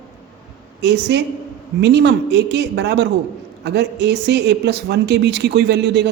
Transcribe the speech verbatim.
ए से मिनिमम ए के बराबर हो, अगर ए से ए प्लस वन के बीच की कोई वैल्यू देगा